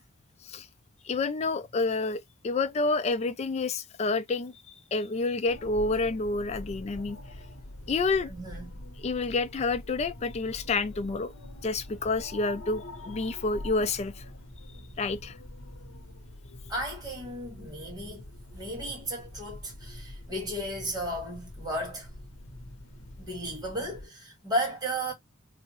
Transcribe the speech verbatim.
even though uh, even though everything is hurting, ev- you'll get over and over again. I mean, you'll you will get hurt today, but you will stand tomorrow, just because you have to be for yourself, right? I think maybe maybe it's a truth which is um, worth believable, but uh,